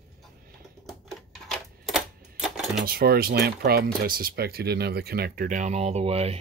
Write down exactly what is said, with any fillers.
Now, as far as lamp problems, I suspect he didn't have the connector down all the way.